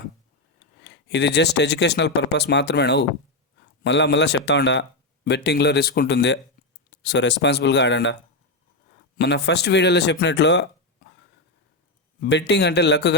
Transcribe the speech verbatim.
ఇది just educational purpose మాత్రమే. నువ్వు మళ్ళా మళ్ళీ చెప్తా ఉండా, బెట్టింగ్లో రిస్క్ ఉంటుంది, సో రెస్పాన్సిబుల్గా ఆడండా. మన ఫస్ట్ వీడియోలో చెప్పినట్లు బెట్టింగ్ అంటే లక్